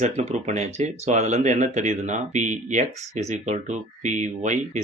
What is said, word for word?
Z னு prove பண்ணியாச்சு. So அதுலேருந்து என்ன தெரியுதுன்னா P X is equal to P Y is